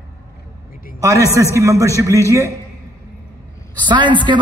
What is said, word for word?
RSS की membership लीजिए, science के